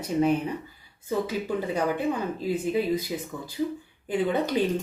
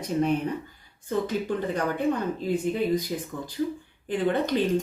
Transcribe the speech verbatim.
చిన్న అయినా. So clip ఉంటుంది కాబట్టి మనం ఈజీగా యూజ్ చేసుకోవచ్చు. ఇది కూడా క్లీనింగ్